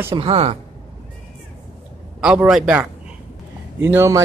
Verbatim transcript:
Some, huh? I'll be right back. You know my